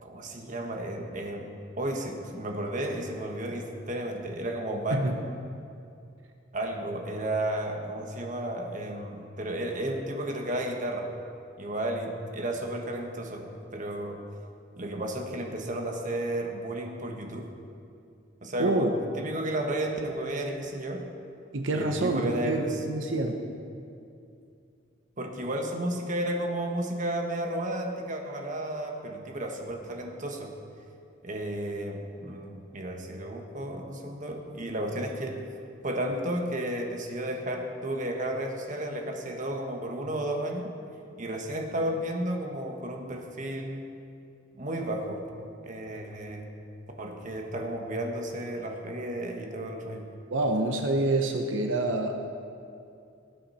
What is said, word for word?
¿Cómo se llama? Eh, eh, hoy se- me acordé y se me olvidó instantáneamente. Era como Baño, algo. Era, ¿cómo se llama? Em, pero era, era un tipo que tocaba guitarra. Igual, y era súper talentoso. Pero lo que pasó es que le empezaron a hacer bullying por YouTube. O sea, como Uh, típico que las redes te lo vean y qué sé yo. ¿y qué Y el tipo razón? ¿Por qué era, decían? porque igual su música era como música media romántica, balada, pero el tipo era súper talentoso. Eh, mm, mira, si lo busco un segundo. Y la cuestión es que fue tanto que decidió dejar, tuvo que dejar las redes sociales, alejarse de todo como por uno o dos años, y recién está volviendo como con un perfil muy bajo, eh, porque está como cuidándose las redes y todo el rollo. Wow, no sabía eso, que era